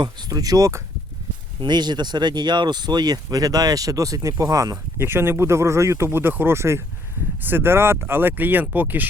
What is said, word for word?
Стручок, нижній та середній ярус сої виглядає ще досить непогано. Якщо не буде врожаю, то буде хороший сидерат, але клієнт поки що